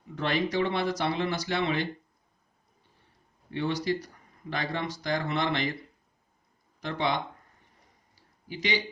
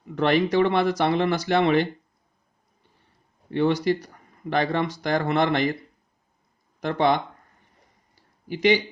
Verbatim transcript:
Drawing तेवढं माझं चांगलं नसल्यामुळे व्यवस्थित डायग्राम्स तयार होणार नाहीत. तर पहा इथे